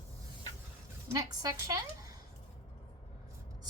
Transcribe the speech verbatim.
Next section,